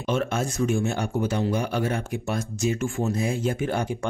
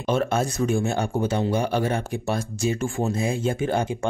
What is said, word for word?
और आज इस वीडियो में आपको बताऊंगा अगर आपके पास जे टू फोन है या फिर आपके पास